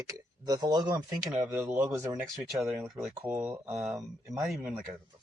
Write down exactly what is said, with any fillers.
The, the logo I'm thinking of, the logos that were next to each other and looked really cool. Um, it might even been like a